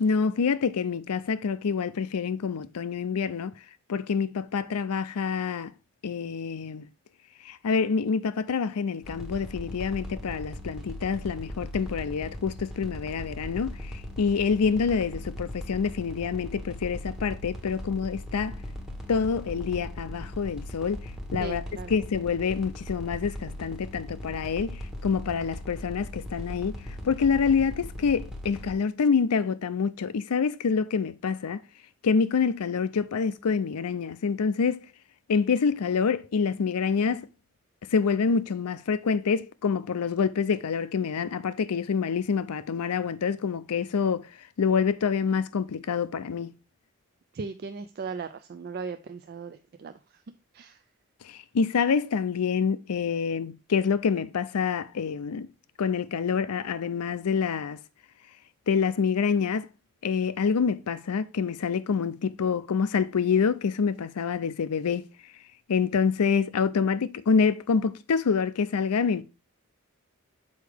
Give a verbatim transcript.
No, fíjate que en mi casa creo que igual prefieren como otoño, invierno, porque mi papá trabaja, eh, a ver, mi, mi papá trabaja en el campo, definitivamente para las plantitas la mejor temporalidad justo es primavera, verano, y él viéndolo desde su profesión definitivamente prefiere esa parte, pero como está todo el día abajo del sol, la Sí, verdad es claro. que se vuelve muchísimo más desgastante tanto para él como para las personas que están ahí, porque la realidad es que el calor también te agota mucho. ¿Y sabes qué es lo que me pasa? Que a mí con el calor yo padezco de migrañas. Entonces empieza el calor y las migrañas se vuelven mucho más frecuentes como por los golpes de calor que me dan. Aparte que yo soy malísima para tomar agua, entonces como que eso lo vuelve todavía más complicado para mí. Sí, tienes toda la razón, no lo había pensado de ese lado. Y sabes también eh, qué es lo que me pasa em, con el calor, a- además de las, de las migrañas, eh, algo me pasa que me sale como un tipo, como salpullido, que eso me pasaba desde bebé. Entonces, automáticamente, con el, con poquito sudor que salga, me